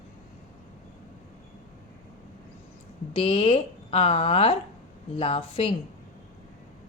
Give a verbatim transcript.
They are laughing.